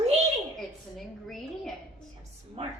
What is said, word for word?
ingredient. It's an ingredient. I'm smart.